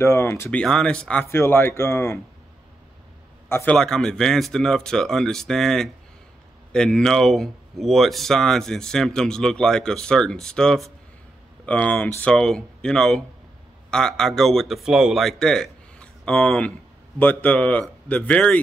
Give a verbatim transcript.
Um, to be honest, I feel like um, I feel like I'm advanced enough to understand and know what signs and symptoms look like of certain stuff. Um, so, you know, I, I go with the flow like that. Um, but the the very